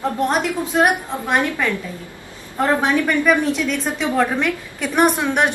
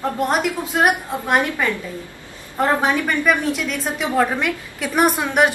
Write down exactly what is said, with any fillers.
और बहुत ही खूबसूरत अफगानी पैंट है ये। और अफगानी पैंट पे आप नीचे देख सकते हो बॉर्डर में कितना सुंदर